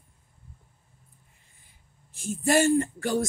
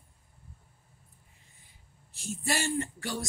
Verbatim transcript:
He then goes